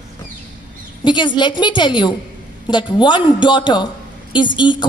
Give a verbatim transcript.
Because let me tell you that one daughter is equal